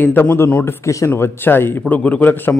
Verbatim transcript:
ఇంతకుముందు నోటిఫికేషన్ వచ్చాయి. ఇప్పుడు గురుకులకు